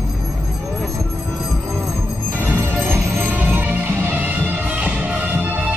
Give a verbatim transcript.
(no speech)